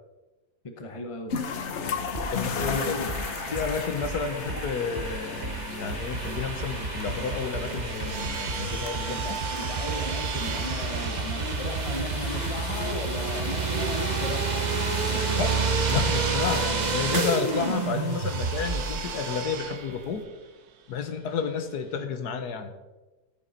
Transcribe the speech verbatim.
فكره حلوه قوي. في اماكن مثلا بتحب يعني ايه تديها مثلا الاعتبار اول اماكن كده نطلعها، فعايزين مثلا مكان يكون فيه الاغلبيه بيحبوا يروحوه بحيث ان اغلب الناس تحجز معانا يعني.